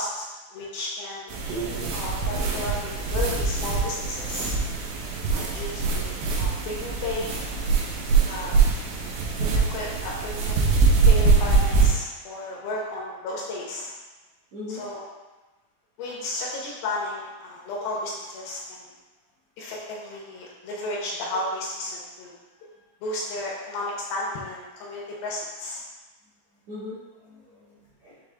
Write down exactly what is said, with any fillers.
which can be uh, for very small businesses uh, due to uh, premium pay, uh, premium pay requirements, or work on those days. Mm-hmm. So, with strategic planning, uh, local businesses can effectively leverage the holiday season to boost their economic standing and community presence. Mm-hmm.